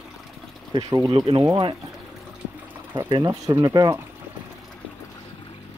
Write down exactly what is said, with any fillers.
Fish are all looking alright. That'll be enough swimming about.